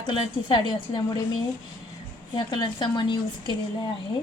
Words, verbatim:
कलरची साडी असल्यामुळे मी ह्या कलरचा मणी यूज केलेला आहे।